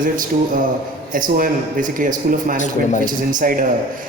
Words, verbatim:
Visits to uh, S O M, basically a School of Management, School of Management, which is inside a